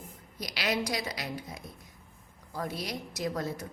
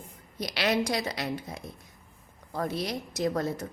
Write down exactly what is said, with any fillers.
ये एंट है तो एंट का ए, और ये टेबल है तो